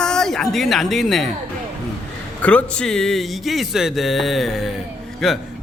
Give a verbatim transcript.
안 되겠네 안 되겠네. 그렇지 이게 있어야 돼. 그러니까